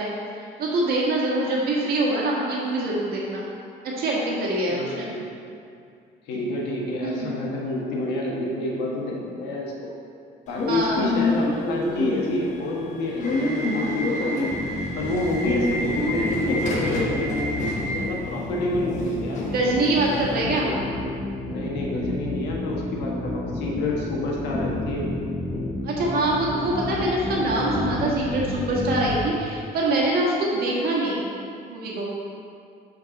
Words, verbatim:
तो तू देखना ज़रूर जब भी फ्री होगा ना, ये मूवी ज़रूर देखना। अच्छी एक्टिंग करी है उसने। ठीक ठीक है, ठीक है। यार सुनने में तो इतनी बढ़िया लग रही है, तो एक बार तो देखूँगा यार इसको। भाई इसकी हाँ। शायद आमिर खान की ऐसी एक और मूवी आई है, मेरे को नाम नहीं पता, पर वो मूवी ऐसे बोल रहे हैं कि कैसी है उसकी मूवी, उससे मतलब अफोर्डेबल मूवी है यार। गज़नी की बात कर रहे हैं क्या? नहीं नहीं, गजनी नहीं है, मैं उसकी बात कर रहा हूँ, सीक्रेट सुपरस्टार आई थी एक। अच्छा हाँ, वो वो पता है मैंने उसका नाम सुना था सीक्रेट सुपरस्टार आई थी, पर मैंने ना उसको देखा नहीं, मूवी को।